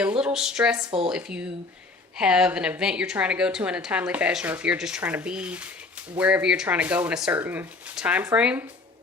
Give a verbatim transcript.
A little stressful if you have an event you're trying to go to in a timely fashion, or if you're just trying to be wherever you're trying to go in a certain time frame.